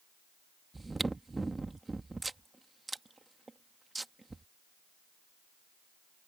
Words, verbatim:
(no speech)